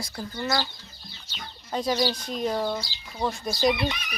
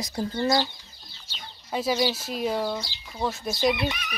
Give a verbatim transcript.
Scântuna. Aici avem și uh, roșu de Cedric.